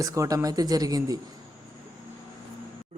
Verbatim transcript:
చేసుకోవటం అయితే జరిగింది.